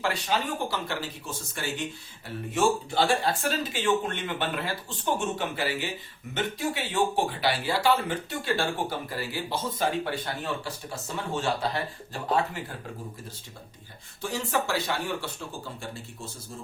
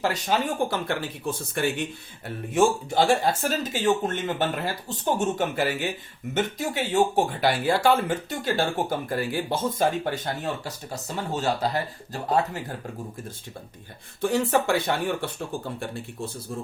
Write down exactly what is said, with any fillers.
परेशानियों को कम करने की कोशिश करेगी। योग अगर एक्सीडेंट के योग कुंडली में बन रहे हैं तो उसको गुरु कम करेंगे, मृत्यु के योग को घटाएंगे, अकाल मृत्यु के डर को कम करेंगे। बहुत सारी परेशानियां और कष्ट का शमन हो जाता है जब आठवें घर पर गुरु की दृष्टि बनती है। तो इन सब परेशानियों और कष्टों को कम करने की कोशिश गुरु